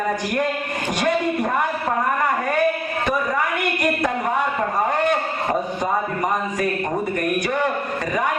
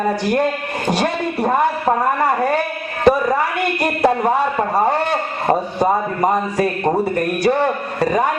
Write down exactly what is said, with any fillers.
चाहिए। यदि इतिहास पढ़ाना है तो रानी की तलवार पढ़ाओ और स्वाभिमान से कूद गई जो रानी